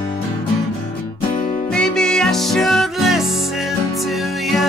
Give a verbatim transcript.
Maybe I should listen to you.